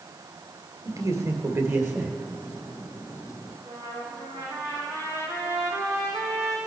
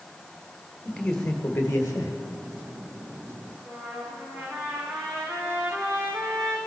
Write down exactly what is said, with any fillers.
What do you think will be the effect?